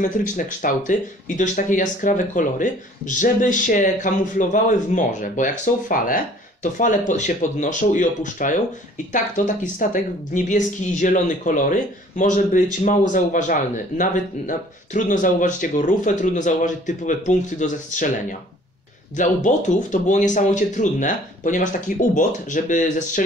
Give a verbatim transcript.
geometryczne kształty i dość takie jaskrawe kolory, żeby się kamuflowały w morze, bo jak są fale, to fale po się podnoszą i opuszczają i tak to taki statek w niebieski i zielony kolory może być mało zauważalny. Nawet na, trudno zauważyć jego rufę, trudno zauważyć typowe punkty do zestrzelenia. Dla ubotów to było niesamowicie trudne, ponieważ taki ubot, żeby zestrzelić